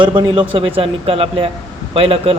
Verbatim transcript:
परभणी लोकसभेचा निकाल आपल्या पहिला कल